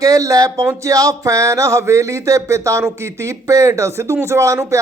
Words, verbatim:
ਕੇ ਲੈ ਪਹੁੰਚਿਆ ਫੈਨ ਹਵੇਲੀ ਤੇ ਪਿਤਾ ਨੂੰ ਕੀਤੀ ਭੇਂਟ। ਸਿੱਧੂ ਮੂਸੇਵਾਲਾ ਨੂੰ